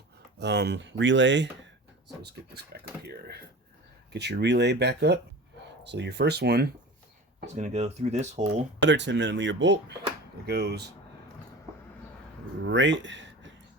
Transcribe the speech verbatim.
um, relay. So let's get this back up here. Get your relay back up. So your first one is going to go through this hole. Another ten millimeter bolt that goes right